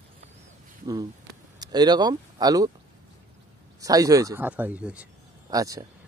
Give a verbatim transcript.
হুম, এইরকম আলু সাইজ হয়েছে, সাইজ হয়েছে। আচ্ছা,